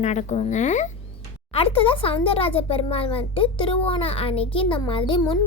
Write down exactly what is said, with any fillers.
நடக்குங்க. அடுத்ததாக சவுந்தரராஜ பெருமாள் வந்துட்டு திருவோணம் அன்னைக்கு இந்த மாதிரி முன்